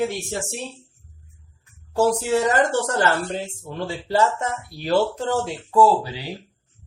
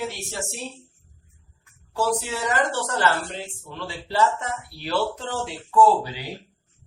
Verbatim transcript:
que dice así: considerar dos alambres, uno de plata y otro de cobre,